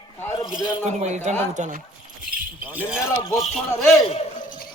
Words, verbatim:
కొంచెం ఇట్లా కూర్చోను నిన్నేలా బొచ్చుకోరా రే